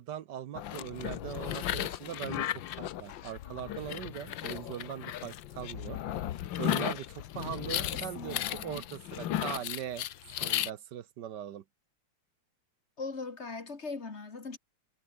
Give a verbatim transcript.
Dan almakla önlerden almak arasında bence çok fark var. Arkalardan alınca televizyondan bir fark kalmıyor. Önler de çok pahalı. Sen diyorsun orta sıra A, L sırasından alalım. Olur, gayet okey bana. Zaten çok